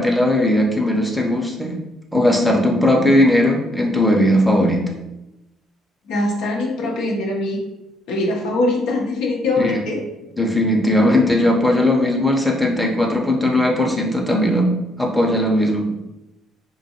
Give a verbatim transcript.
la bebida que menos te guste o gastar tu propio dinero en tu bebida favorita. Gastar mi propio dinero en mi bebida favorita, definitivamente. Sí, definitivamente yo apoyo lo mismo, el setenta y cuatro punto nueve por ciento también lo- apoya lo mismo.